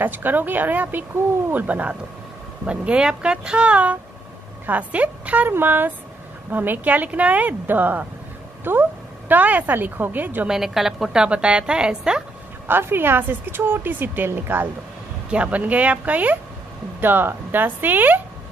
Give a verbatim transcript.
Touch करोगे और यहाँ पे कूल बना दो, बन गया आपका था। था से थर्मस। अब हमें क्या लिखना है? द। तो ट ऐसा लिखोगे जो मैंने कल आपको ट बताया था ऐसा, और फिर यहाँ से इसकी छोटी सी टेल निकाल दो। क्या बन गया आपका ये? द। द से